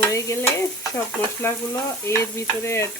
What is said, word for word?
হয়ে গেলে সব মশলাগুলো এর ভিতরে অ্যাড